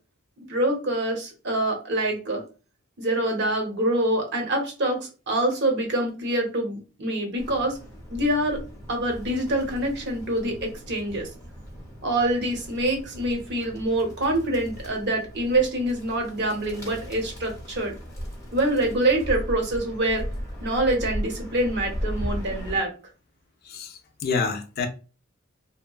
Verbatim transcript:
Brokers uh, like uh, Zerodha, Grow, and Upstocks also become clear to me because they are our digital connection to the exchanges. All this makes me feel more confident uh, that investing is not gambling but a structured, well regulated process where knowledge and discipline matter more than luck. Yeah, that